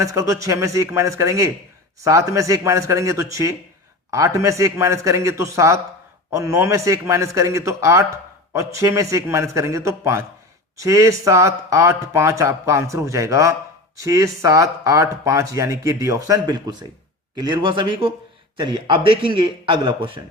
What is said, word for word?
Minus कर दो, छह में से एक माइनस करेंगे, सात में से एक माइनस करेंगे तो छह, आठ में से एक माइनस करेंगे तो सात, और नौ में से एक माइनस करेंगे तो आठ, और छह में से एक माइनस करेंगे तो पांच। छह सात आठ पांच आपका आंसर हो जाएगा, छह सात आठ पांच, यानी कि डी ऑप्शन बिल्कुल सही। क्लियर हुआ सभी को? चलिए अब देखेंगे अगला क्वेश्चन।